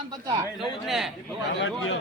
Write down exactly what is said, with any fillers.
પચાસ ચૌદ ને